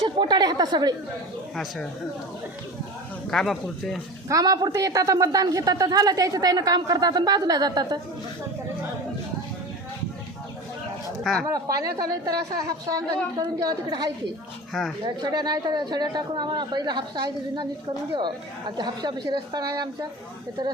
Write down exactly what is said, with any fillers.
पोटाडे हातात सगळे असं कामापुरते कामापुरते येतात मतदान घेतात तर झालं त्याचं त्यानं काम करतात आणि बाजूला जातात. आम्हाला पाण्याचा लई तर असा हापसा नीट करून द्यावा तिकडे आहे ते छड्या नाही तर छड्या टाकून आम्हाला पहिला हापसा आहे ते जुना नीट करून द्यावं आणि त्या हापशापाशी रस्ता नाही आमच्या ते तर